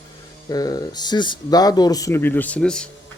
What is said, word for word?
Siz daha doğrusunu bilirsiniz.